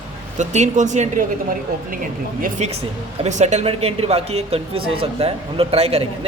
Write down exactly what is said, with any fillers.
तो तीन कौन सी एंट्री हो गई तुम्हारी? ओपनिंग एंट्री, ये फिक्स है। अभी सेटलमेंट की एंट्री बाकी है, कंफ्यूज हो सकता है, हम लोग ट्राई करेंगे।